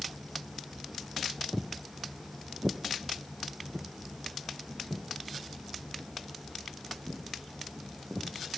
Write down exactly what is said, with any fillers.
(no speech)